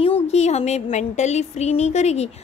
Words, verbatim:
हूँ कि हमें मेंटली फ्री नहीं करेगी,